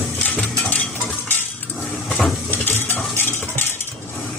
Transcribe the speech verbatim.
(no speech)